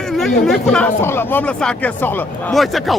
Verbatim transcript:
li li Franc soxla moom la Sa Thiès soxla mooy ca kaw